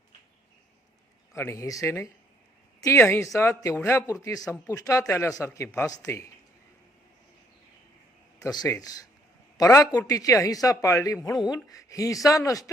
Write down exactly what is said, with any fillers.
आणि हिंसेने ती अहिंसा तेवढ्यापुरती संपुष्टात आल्यासारखी भासते. तसेच पराकोटीची अहिंसा पाळली म्हणून हिंसा नष्ट